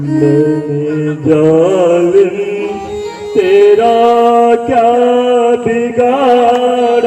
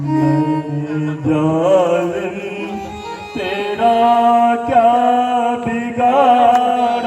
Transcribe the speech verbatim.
मैं जालिम तेरा क्या बिगाड़ा,